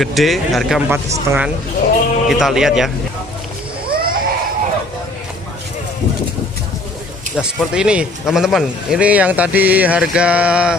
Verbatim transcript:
Gede, harga empat setengah. Kita lihat ya. Ya seperti ini teman-teman. Ini yang tadi harga